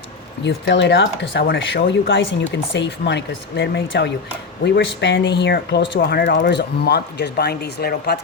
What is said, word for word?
You fill it up because I want to show you guys and you can save money. Because let me tell you, we were spending here close to one hundred dollars a month just buying these little pots.